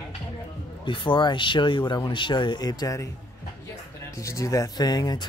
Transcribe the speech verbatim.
Before I show you what I want to show you, Ape Daddy, did you do that thing I